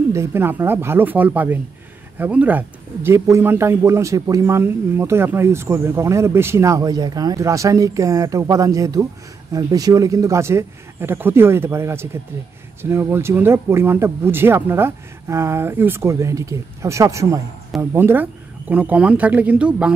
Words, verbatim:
দেখবেন আপনারা ভালো ফল পাবেন। হ্যাঁ বন্ধুরা, যে পরিমাণটা আমি বললাম সেই পরিমাণ মতোই আপনারা ইউজ করবেন, কখনো যেন বেশি না হয়ে যায়, কারণ রাসায়নিক একটা উপাদান যেহেতু বেশি হলে কিন্তু গাছে একটা ক্ষতি হয়ে যেতে পারে গাছের ক্ষেত্রে। সেজন্য বলছি বন্ধুরা, পরিমাণটা বুঝে আপনারা ইউজ করবেন এটিকে সব সময়। বন্ধুরা, কোনো কমান্ড থাকলে কিন্তু